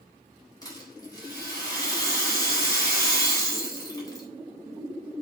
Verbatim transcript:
(no speech)